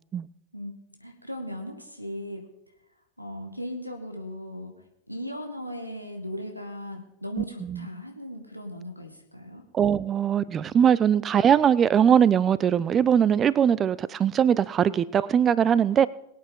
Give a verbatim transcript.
음. 음. 그러면 혹시 어 개인적으로 이 언어의 노래가 너무 좋다 음음. 하는 그런 언어가 있을까요? 어 여 정말 저는 다양하게 영어는 영어대로 뭐 일본어는 일본어대로 다 장점이 다 다르게 있다고 생각을 하는데